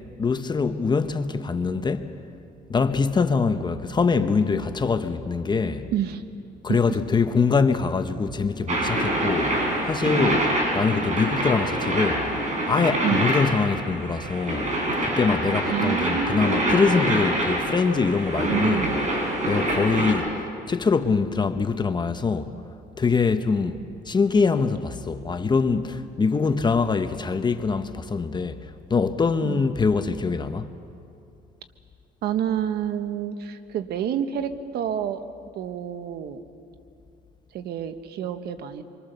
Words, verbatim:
로스를 우연찮게 봤는데 나랑 비슷한 상황인 거야. 그 섬에 무인도에 갇혀가지고 있는 게 음. 그래가지고 되게 공감이 가가지고 재밌게 보기 시작했고, 사실 나는 그때 미국 드라마 자체를 아예 모르던 상황에서 본 거라서 그때 막 내가 봤던 게 그나마 프리즌 브레이크, 프렌즈 이런 거 말고는 내가 거의 최초로 본 드라마, 미국 드라마여서 되게 좀 신기해하면서 봤어. 아, 이런 미국은 드라마가 이렇게 잘 돼 있구나 하면서 봤었는데, 넌 어떤 배우가 제일 기억에 남아? 나는 그 메인 캐릭터도 되게 기억에 많이